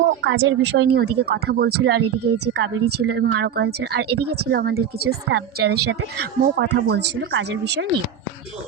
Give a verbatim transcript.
কাজের বিষয় নিয়ে ওদিকে কথা বলছিল, আর এদিকে এই যে কাবেরী ছিল এবং আরও কয়েকজন, আর এদিকে ছিল আমাদের কিছু স্টাফ যাদের সাথে মৌ কথা বলছিল কাজের বিষয় নিয়ে।